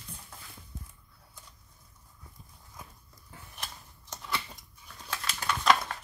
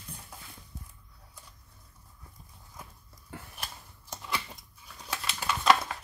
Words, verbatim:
(no speech)